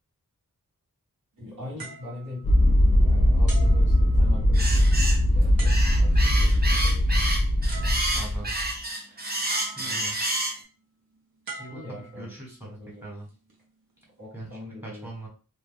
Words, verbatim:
Aynı, ben evdeyim. Yani ablamla işte bir tane arkadaşım geldi. Anladım. İyi bakalım. Görüşürüz sonra tekrardan. Ben şimdi kaçmam lazım.